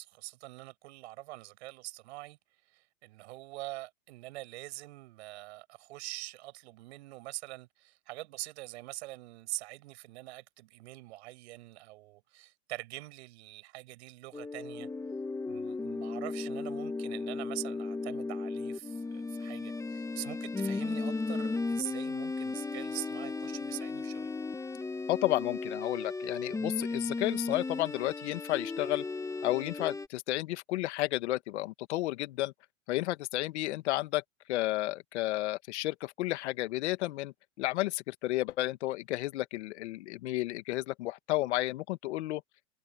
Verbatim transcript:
خاصةً إن أنا كل اللي أعرفه عن الذكاء الاصطناعي إن هو إن أنا لازم آه، أخُش أطلب منّه مثلًا حاجات بسيطة زي مثلًا ساعدني في إن أنا أكتب إيميل معيّن أو ترجم لي الحاجة دي للغة تانية، م ما أعرفش إن أنا ممكن إن أنا مثلًا أعتمد عليه في في حاجة، بس ممكن تفهّمني أكتر إزاي ممكن الذكاء الاصطناعي يخُش ويساعدني في شغلي؟ آه طبعًا ممكن، هاقول لك، يعني بُص الذكاء الاصطناعي طبعًا دلوقتي ينفع يشتغل أو ينفع تستعين بيه في كل حاجة دلوقتي بقى متطوّر جدًا، فينفع تستعين بيه أنت عندك آه، ك في الشركة في كل حاجة، بدايةً من الأعمال السكرتارية بقى، أنت هو يجهّز لك ال الإيميل، يجهّز لك محتوى معيّن، ممكن تقول له